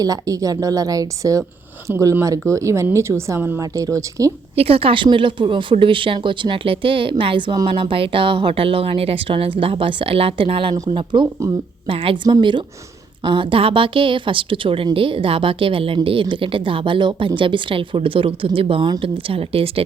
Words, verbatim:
ఇలా ఈ gondola rides, Gulmarg ఇవన్నీ చూసామన్నమాట ఈ రోజుకి. ఇక కాశ్మీర్లో ఫుడ్ విషయానికి వచ్చినట్లయితే మ్యాక్సిమం మన బయట హోటల్లో కానీ రెస్టారెంట్స్, ధాబాస్ ఎలా తినాలనుకున్నప్పుడు మ్యాక్సిమం మీరు ధాబాకే ఫస్ట్ చూడండి, ధాబాకే వెళ్ళండి. ఎందుకంటే ధాబాలో పంజాబీ స్టైల్ ఫుడ్ దొరుకుతుంది, బాగుంటుంది, చాలా టేస్ట్